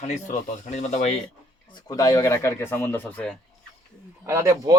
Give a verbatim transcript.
खनिज स्रोतों से, खनिज मतलब वही खुदाई वगैरह करके समुद्र सबसे। अरे बहुत